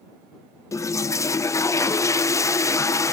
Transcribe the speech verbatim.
(no speech)